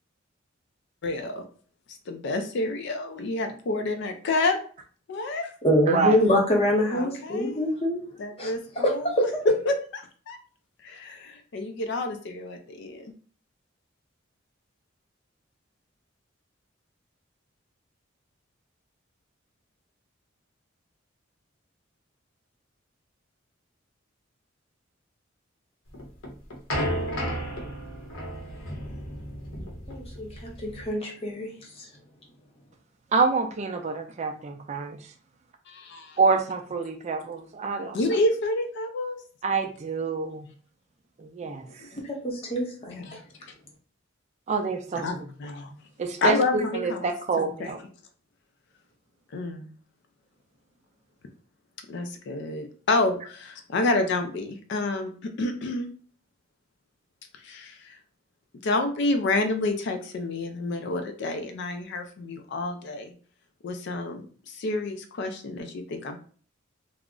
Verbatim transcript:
Cereal. It's the best cereal. You had to pour it in a cup. What? Mm-hmm. Right. Walk around the house. Okay. Mm-hmm. That was cool. And you get all the cereal at the end. Some Captain Crunch berries. I want peanut butter Captain Crunch. Or some Fruity Pebbles. I don't You know. eat Fruity Pebbles? I do. Yes. Fruity Pebbles taste like. Oh, they're so good. Especially when it's that cold milk. Mm. That's good. Oh, I got a don't be. Um, don't be randomly texting me in the middle of the day and I ain't heard from you all day with some serious question that you think I'm